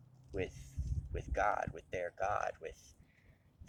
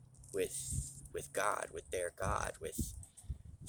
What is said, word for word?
with with God, with their God, with